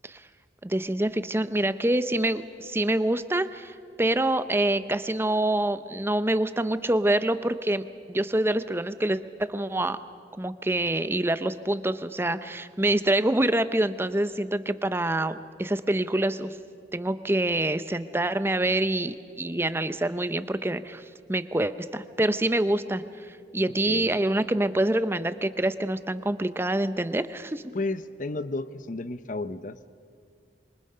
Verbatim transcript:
De ciencia ficción, mira que sí me, sí me gusta, pero eh, casi no, no me gusta mucho verlo porque yo soy de las personas que les gusta como, a- como que hilar los puntos, o sea, me distraigo muy rápido, entonces siento que para esas películas uf, tengo que sentarme a ver y, y analizar muy bien porque me cuesta, pero sí me gusta. ¿Y a ti Ok. hay una que me puedes recomendar que crees que no es tan complicada de entender? Pues tengo dos que son de mis favoritas.